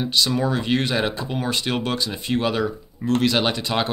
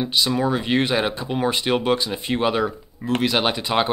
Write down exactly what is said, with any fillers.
some more reviews. I had a couple more steelbooks and a few other movies I'd like to talk about.